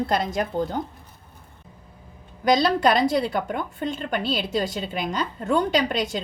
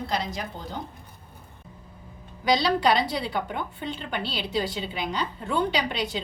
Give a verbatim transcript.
கரைஞ்சால் போதும். வெல்லம் கரைஞ்சதுக்கப்புறம் ஃபில்டர் பண்ணி எடுத்து வச்சுருக்கிறேங்க. Room temperature